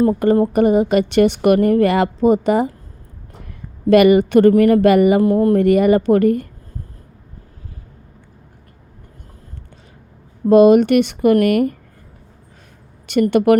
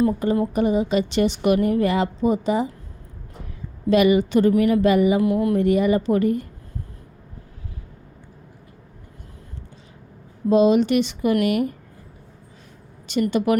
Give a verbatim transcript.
ముక్కలు ముక్కలుగా కట్ చేసుకొని వేపపూత, బెల్ల తురిమిన బెల్లము, మిరియాల పొడి, బౌల్ తీసుకొని చింతపండు